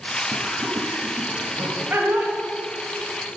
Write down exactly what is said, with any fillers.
(no speech)